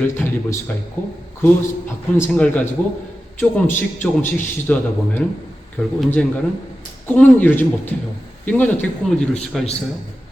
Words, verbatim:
달리 볼 수가 있고, 그 바꾸는 생각을 가지고 조금씩 조금씩 시도하다 보면 결국 언젠가는 꿈은 이루지 못해요. 인간이 어떻게 꿈을 이룰 수가 있어요?